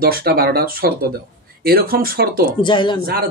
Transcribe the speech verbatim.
দশটা বারোটা শর্ত দাও, এরকম শর্ত যার